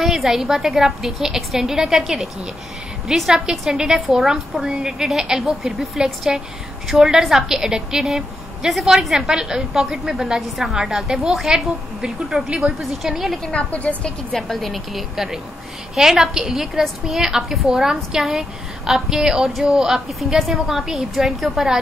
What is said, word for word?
है, जाहिर बात है अगर आप देखें एक्सटेंडेड है करके देखेंगे। रिस्ट आपके एक्सटेंडेड है, फोर आर्म्स प्रोनेटेड है, एल्बो फिर भी फ्लेक्स्ड है, शोल्डर्स आपके एडक्टेड हैं। जैसे फॉर एग्जांपल पॉकेट में बंदा जिस तरह हाथ डालता है, वो खैर वो बिल्कुल टोटली वही पोजीशन नहीं है, लेकिन मैं आपको जस्ट एक एग्जांपल देने के लिए कर रही हूँ। हैंड आपके इलियक क्रस्ट में है, आपके फोर आर्म्स क्या है आपके, और जो आपके फिंगर्स हैं वो कहाँ पे हिप जॉइंट के ऊपर आ